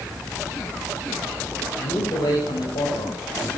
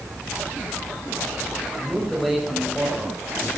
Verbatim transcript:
Moved away from the foreground.